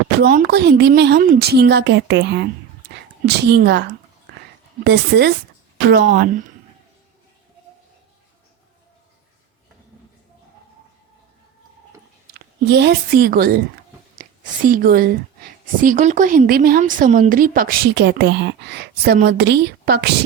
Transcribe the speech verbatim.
Prawn को हिंदी में हम झींगा कहते हैं, झींगा। This is prawn. यह है सीगुल, सीगुल। सीगुल को हिंदी में हम समुद्री पक्षी कहते हैं, समुद्री पक्षी।